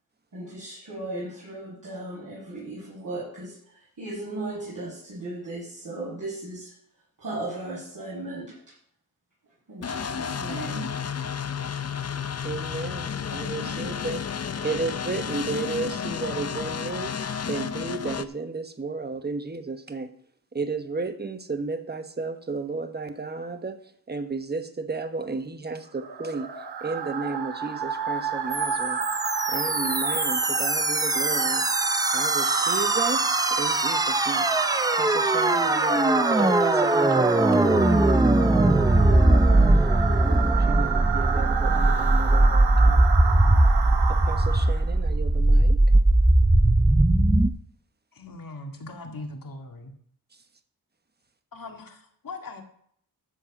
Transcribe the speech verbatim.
and destroy and throw down every evil work, because He has anointed us to do this. So this is part of our assignment. In Jesus' name. Amen. I receive it. It is written, greater is He that is in me than he that is in this world. In Jesus' name. It is written, submit thyself to the Lord thy God and resist the devil, and he has to flee in the name of Jesus Christ of Nazareth. Amen. To God be the glory. I receive that in Jesus' name. Pastor Apostle Shannon, I yield the mic. Amen. To God be the glory. Um, what I